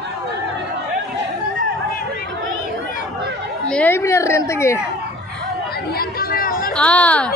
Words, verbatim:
ले भी नहीं रहे थे